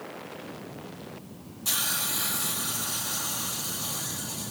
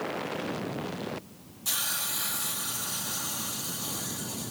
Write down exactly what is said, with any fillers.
(no speech)